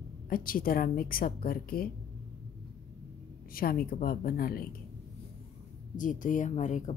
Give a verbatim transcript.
अच्छी तरह mix up करके शामी कबाब बना लेंगे। जी तो ये हमारे कबाब